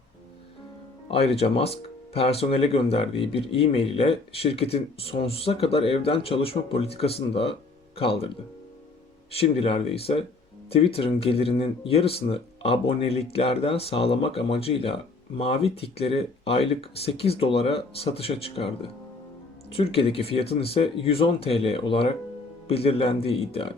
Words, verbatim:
Ayrıca Musk, personele gönderdiği bir e-mail ile şirketin sonsuza kadar evden çalışma politikasını da kaldırdı. Şimdilerde ise Twitter'ın gelirinin yarısını aboneliklerden sağlamak amacıyla mavi tikleri aylık sekiz dolara satışa çıkardı. Türkiye'deki fiyatın ise yüz on TL olarak belirlendiği iddia edildi.